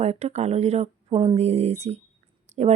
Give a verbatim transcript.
কয়েকটা কালো জিরা ফোড়ন দিয়ে দিয়েছি। এবার